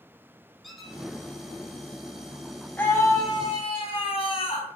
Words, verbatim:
(no speech)